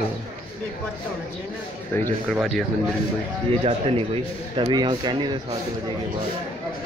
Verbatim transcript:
तो ये चक्कर बाजी है मंदिर में कोई ये जाते नहीं कोई तभी यहाँ कहने का सात बजे के बाद